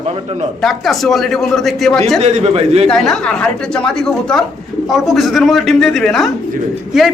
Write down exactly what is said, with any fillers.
ডাক্তারছে already বন্ধুরা দেখতে পাচ্ছেন, তাই না? আর হাড়িটা জামাতি কবুতর অল্প কিছুদিনের মধ্যে ডিম দিয়ে দিবে না?